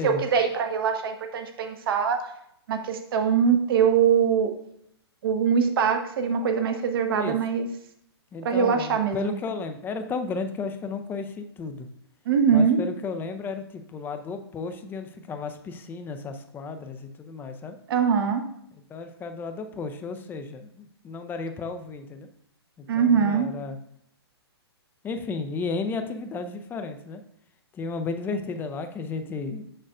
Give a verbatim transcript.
Se eu quiser ir para relaxar, é importante pensar na questão ter o, um spa, que seria uma coisa mais reservada, Isso. mais para então, relaxar mesmo. Pelo que eu lembro, era tão grande que eu acho que eu não conheci tudo. Uhum. Mas pelo que eu lembro, era tipo o lado oposto de onde ficavam as piscinas, as quadras e tudo mais, sabe? Uhum. Então era ficar do lado oposto, ou seja, não daria para ouvir, entendeu? Então uhum. era... Enfim, e N atividades diferentes, né? Tinha uma bem divertida lá que a gente